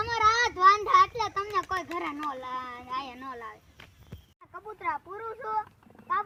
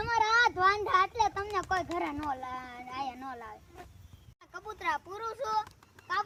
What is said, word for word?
અમારા હાથ વાંધા એટલે તમને કોઈ ઘરે નો લાવે આયા નો લાવે કબૂતરા પુરુષો